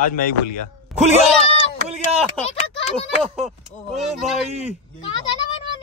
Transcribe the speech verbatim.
आज मैं ही भूल गया। खुल गया खुल गया ओ भाई।